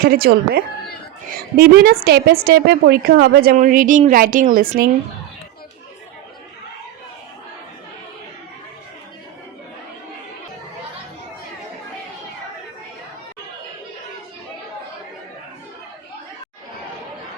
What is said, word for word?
পরীক্ষাটি চলবে। বিভিন্ন স্টেপে স্টেপে পরীক্ষা হবে, যেমন রিডিং, রাইটিং, লিসনিং।